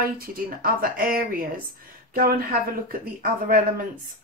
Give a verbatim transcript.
in other areas, go and have a look at the other elements